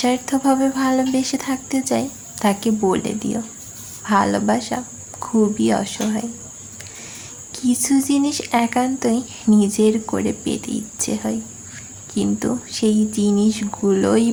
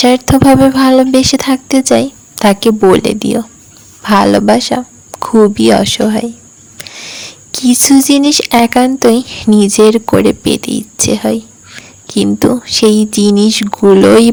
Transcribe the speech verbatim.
নিঃস্বার্থভাবে ভালোবেসে থাকতে চাই তাকে বলে দিও ভালোবাসা খুবই অসহায়। কিছু জিনিস একান্তই নিজের করে পেতে ইচ্ছে হয়, কিন্তু সেই জিনিসগুলোই